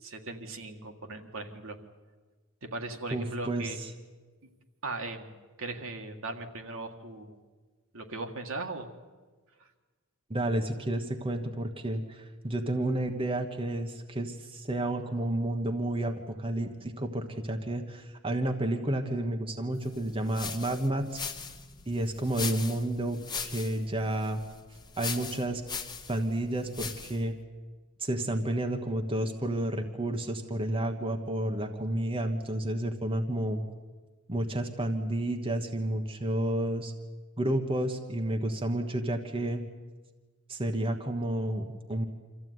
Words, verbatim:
setenta y cinco, por, e- por ejemplo. ¿Te parece, por Uf, ejemplo, que... pues Ah, eh, ¿querés eh, darme primero vos tu, lo que vos pensás o... dale, si quieres te cuento porque yo tengo una idea que es que sea un- como un mundo muy apocalíptico, porque ya que hay una película que me gusta mucho que se llama Mad Max y es como de un mundo que ya hay muchas pandillas porque se están peleando como todos por los recursos, por el agua, por la comida, entonces se forman como muchas pandillas y muchos grupos y me gusta mucho ya que sería como un